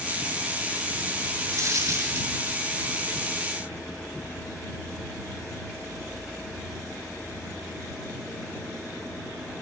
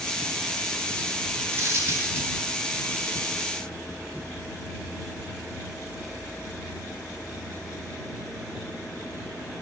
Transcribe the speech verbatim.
(no speech)